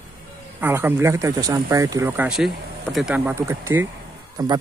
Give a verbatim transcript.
Alhamdulillah kita sudah sampai di lokasi petitaan Watu Gede, tempat